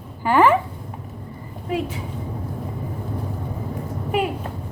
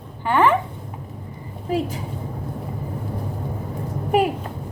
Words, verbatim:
হ্যাঁ? Wait. Hey.